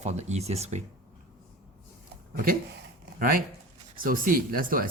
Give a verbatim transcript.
for the easiest way. Okay, right? So see, let's do it.